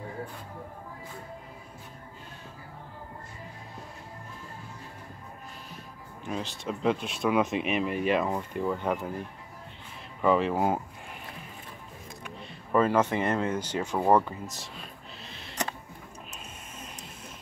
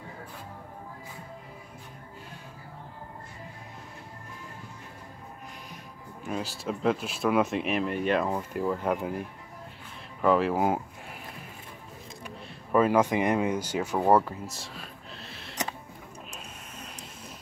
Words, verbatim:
I bet there's still nothing animated yet. I don't know if they would have any. Probably won't. Probably nothing animated this year for Walgreens.